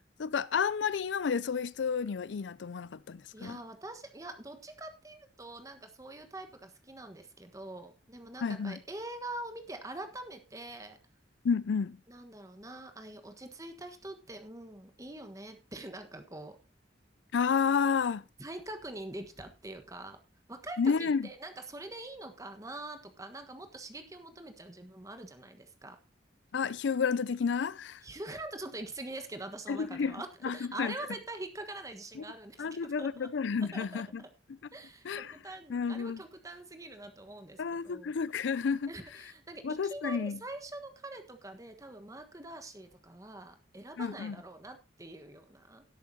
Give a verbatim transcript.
そうか、あんまり今までそういう人にはいいなと思わなかったんですいやか？私いやどっちかっていうとなんかそういうタイプが好きなんですけど、でもなんはいはい。かやっぱり映画を見て改めてうんうん。なんだろうな、ああいう落ち着いた人ってうんいいよねってなんかこああ、う再確認できたっていうか、若いね時ってなんかそれでいいのかなとか、なんかもっと刺激を求めちゃう自分もあるじゃないですか。え。あ、ヒュー・グラント的な。 ヒューガラントちょっと行き過ぎですけど、私の中では。あ、そうあれは絶なんだ。対引っかからない自信があるんですあ、けど。そっかそっか、そうなんだ。極端、あれはなるほど。極端すぎるなと思うんですけあ、そっかど、そっか。なんかいきなまあ確かに。り最初の彼とかで多分マーク・ダーシーとかは選ばないだうんうん。ろうなっていうような。